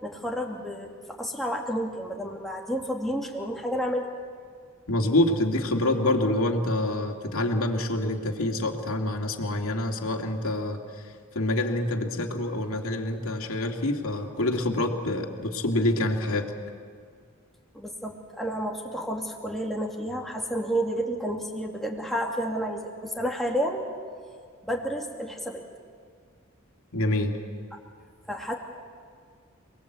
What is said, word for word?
نتخرج ب- في اسرع وقت ممكن، بدل ما نبقى قاعدين فاضيين مش لاقيين حاجه نعملها. مظبوط، وتديك خبرات برضو اللي هو انت بتتعلم بقى من الشغل اللي انت فيه، سواء بتتعامل مع ناس معينة، سواء انت في المجال اللي انت بتذاكره او المجال اللي انت شغال فيه، فكل دي خبرات ب- بتصب ليك يعني في حياتك. بالظبط، انا مبسوطه خالص في الكليه اللي انا فيها، وحاسه ان هي دي اللي كان نفسي بجد احقق فيها اللي انا عايزاه. بس انا حاليا بدرس الحسابات. جميل. فحتى